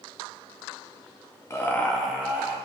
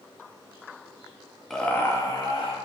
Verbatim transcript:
Ah.